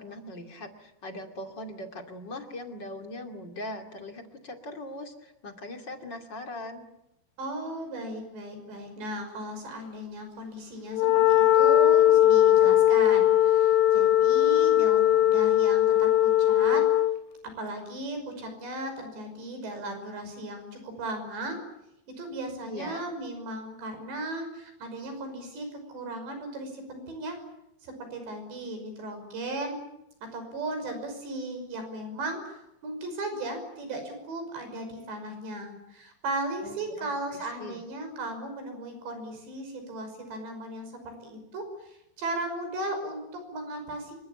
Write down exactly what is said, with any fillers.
pernah melihat ada pohon di dekat rumah yang daunnya muda, terlihat pucat terus. Makanya saya penasaran. Oh, baik baik baik. Nah, kalau seandainya kondisinya seperti itu, sini dijelaskan. Jadi, daun muda yang tetap pucat, apalagi pucatnya terjadi dalam durasi yang cukup lama, itu Ya, biasanya memang karena adanya kondisi kekurangan nutrisi penting ya, seperti tadi nitrogen ataupun zat besi yang memang mungkin saja tidak cukup ada di tanahnya. Paling oh, sih zat kalau besi. seandainya kamu menemui kondisi situasi tanaman yang seperti itu, cara mudah untuk mengatasi